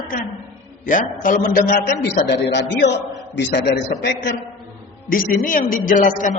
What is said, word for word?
Ya, kalau mendengarkan bisa dari radio, bisa dari speaker. Di sini yang dijelaskan